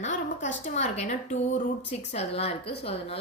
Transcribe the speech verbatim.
ஆனால் ரொம்ப கஷ்டமாக இருக்குது. ஏன்னா டூ ரூட் சிக்ஸ் அதெல்லாம் இருக்குது. ஸோ அதனால்